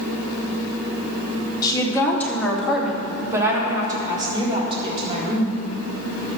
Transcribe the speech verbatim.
She had gone to her apartment, but I don't have to pass near that to get to my room.